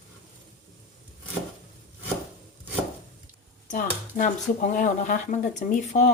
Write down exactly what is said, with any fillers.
จ้าน้ำซุปของแอลนะคะมันก็จะมีฟอง